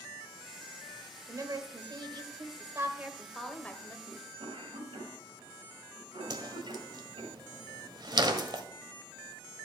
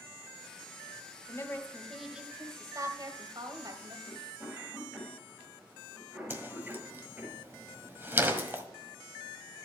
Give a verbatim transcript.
Remember its continued usefulness to stop hair from falling by promoting